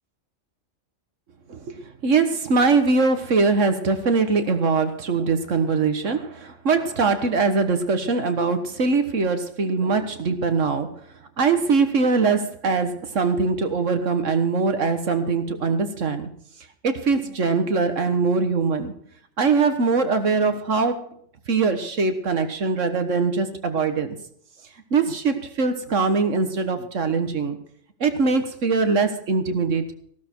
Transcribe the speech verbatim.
Yes, my view of fear has definitely evolved through this conversation. What started as a discussion about silly fears feel much deeper now. I see fear less as something to overcome and more as something to understand. It feels gentler and more human. I have more aware of how fear shape connection rather than just avoidance. This shift feels calming instead of challenging. It makes fear less intimidating